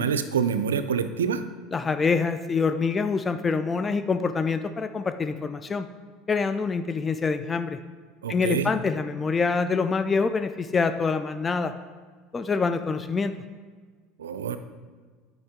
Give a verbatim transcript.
¿Animales con memoria colectiva? Las abejas y hormigas usan feromonas y comportamientos para compartir información, creando una inteligencia de enjambre. En Ok. elefantes, la memoria de los más viejos beneficia a toda la manada, conservando el conocimiento. Oh,